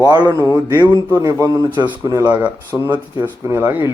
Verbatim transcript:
వాళ్ళను దేవునితో నిబంధన చేసుకునేలాగా, సున్నతి చేసుకునేలాగా